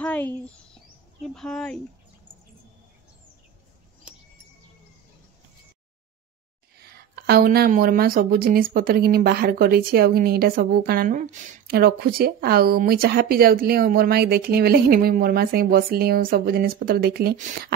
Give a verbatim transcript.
ভাই ভাই आउ ना मोर माँ सबू जिनिस पतर कि बाहर करी आटा सब काणु रखुचे आउ मुई चाह पी जाऊली मोर माँ देखली बेले मुई मोर माँ संगे बसली सब जिनिस पतर देखली।